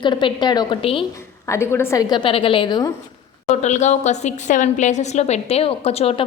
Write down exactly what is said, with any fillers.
ఇక్కడ పెట్టాడు ఒకటి, అది కూడా సరిగ్గా పెరగలేదు. టోటల్గా ఒక సిక్స్ సెవెన్ ప్లేసెస్లో పెడితే ఒక్క చోట